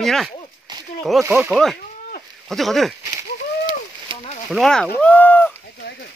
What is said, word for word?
nhìn này, cố cố cố rồi, có thứ có thứ, còn nó là.